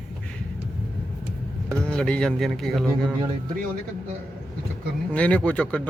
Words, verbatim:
ਲੜੀ ਜਾਂਦੀਆਂ ਨੇ, ਕੀ ਗੱਲ ਹੋ ਗਈ? ਗੱਡੀਆਂ ਵਾਲੇ ਇੱਧਰ ਹੀ ਆਉਂਦੇ ਕਿ ਕੋਈ ਚੱਕਰ ਨਹੀਂ? ਨਹੀਂ ਨਹੀਂ ਕੋਈ ਚੱਕਰ